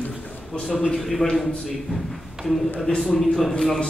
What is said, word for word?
по событиям революции, адресован не только нам